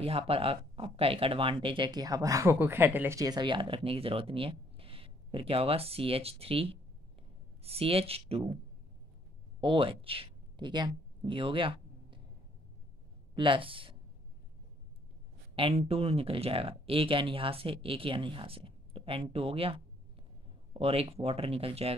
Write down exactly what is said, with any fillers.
यहाँ पर आप, आपका एक एडवांटेज है कि यहाँ पर आपको कोई कैटलिस्ट ये सब याद रखने की ज़रूरत नहीं है। फिर क्या होगा, C H three C H two O H, ठीक है, ये हो गया, प्लस एन टू निकल जाएगा, एक एन यहाँ से एक एन यहाँ से, तो एन टू हो गया, और एक वाटर निकल जाएगा